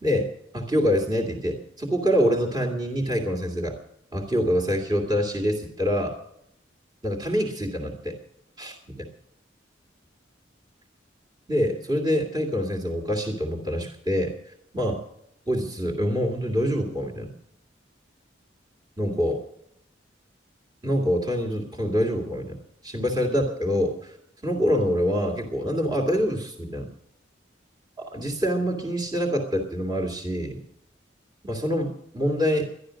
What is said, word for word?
で、あ、清香ですねって言って、そこから俺の担任に体育の先生が、あ、清香が財布拾ったらしいですって言ったら、なんかため息ついたんだって、はっみたいな。で、それで体育の先生もおかしいと思ったらしくて、まあ、後日、え、お前本当に大丈夫かみたいな。なんか、なんか担任と大丈夫かみたいな。心配されたんだけど、その頃の俺は結構何でも、あ、大丈夫ですみたいな。あ実際あんま気にしてなかったっていうのもあるし、まあ、その問題